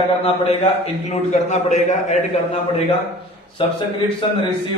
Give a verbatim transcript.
करना पड़ेगा, इंक्लूड करना पड़ेगा, ऐड करना पड़ेगा। Subscription receive